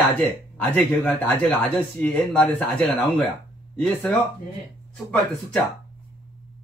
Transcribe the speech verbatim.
아재, 아재 기억할 때 아재가 아저씨 옛말에서 아재가 나온 거야. 이해했어요? 네. 숙부할 때 숙자.